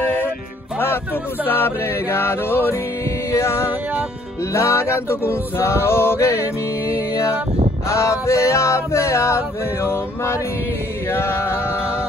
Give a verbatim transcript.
fatto questa pregatoria, la canto con saoche mia, Ave, Ave, Ave, oh Maria.